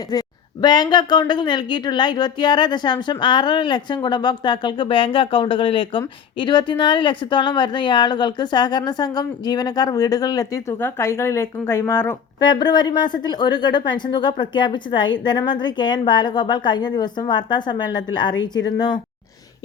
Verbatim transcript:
Bank അക്കൗണ്ടുകൾ നൽകിയിട്ടുള്ള ഇരുപത്തിയാറ് ദശാംശം ആറര ലക്ഷം ഗുണഭോക്താക്കൾക്ക് ബാങ്ക് അക്കൗണ്ടുകളിലേക്കും ഇരുപത്തിനാല് ലക്ഷത്തോളം വരുന്ന ആളുകൾക്ക് സഹകരണ സംഘം ജീവനക്കാർ വീടുകളിലെത്തി തുക കൈകളിലേക്കും കൈമാറും. ഫെബ്രുവരി മാസത്തിൽ ഒരു ഗഡു പെൻഷൻ തുക പ്രഖ്യാപിച്ചതായി ധനമന്ത്രി കെ എൻ ബാലഗോപാൽ കഴിഞ്ഞ ദിവസം വാർത്താ സമ്മേളനത്തിൽ അറിയിച്ചിരുന്നു.